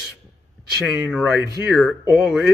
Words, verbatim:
chain right here, all it